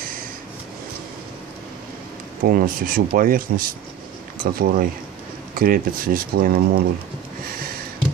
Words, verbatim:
полностью всю поверхность, к которой крепится дисплейный модуль.